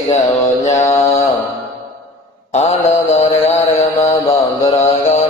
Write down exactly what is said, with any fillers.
Anya Ananda Ragamabam Braga